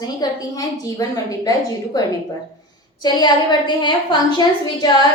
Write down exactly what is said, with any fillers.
नहीं करती हैं जी वन मल्टीप्लाई जी टू करने पर। चलिए आगे बढ़ते हैं। Functions which are